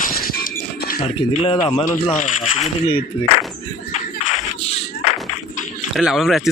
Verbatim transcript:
అక్కడ కిందికి లేదా అమ్మాయిలు వచ్చిన అటు చేస్తుంది. అరే లెవెల్